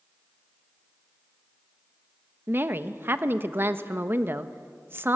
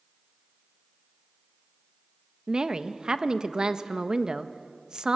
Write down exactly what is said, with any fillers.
Mary, happening to glance from a window, saw